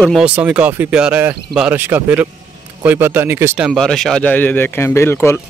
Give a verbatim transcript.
और मौसम भी काफ़ी प्यारा है। बारिश का फिर कोई पता नहीं किस टाइम बारिश आ जाए। ये देखें बिल्कुल